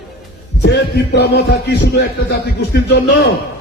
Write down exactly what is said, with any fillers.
যে বিপ্লব কি শুধু একটা জাতি গোষ্ঠীর জন্য?